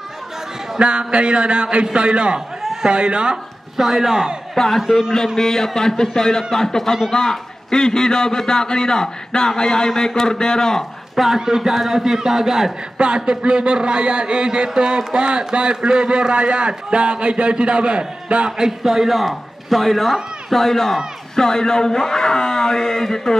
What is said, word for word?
Nakalila na kay Soylo. Soylo. Soylo. Pasun Lumia. Pasto Soylo. Pasto Kamuka. Isinogod na kanina. Nakayay may Cordero. Pasto Jano Sipagan. Pasto Plumo Ryan. Easy to pat by Plumo Ryan. Nakay jersey number. Nakay Soylo. Soylo. Soylo. Soylo. Wow. Easy to